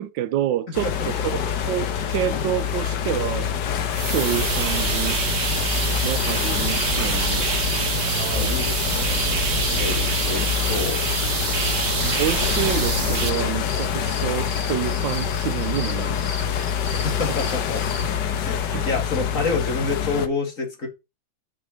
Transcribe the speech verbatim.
けど、ちょっとこう系統としてはそういう感じのはずにあります。美味しいんですけど、めちゃくちゃという感じにもなります。いや、そのタレを自分で調合して作っ